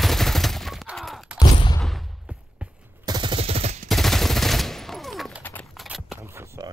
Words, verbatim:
I'm so sorry.